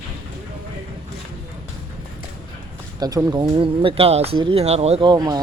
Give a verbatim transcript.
กันชนของเมกาซีรีส์ห้าร้อยก็มา